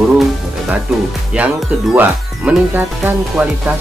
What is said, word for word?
burung berbatu. Yang kedua, meningkatkan kualitas